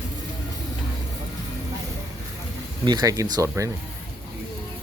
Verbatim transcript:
มีใครกินสดไหมนี่